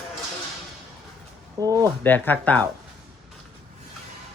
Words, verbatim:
โอ้แดดคักเต่า